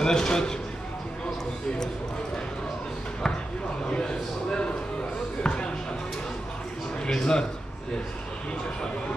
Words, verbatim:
Що? Резать.